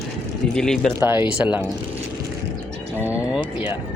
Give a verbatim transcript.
Di-deliver tayo isa lang. Oh, yeah.